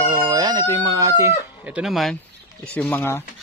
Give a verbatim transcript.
So, ayan, ito yung mga ate. Ito naman is yung mga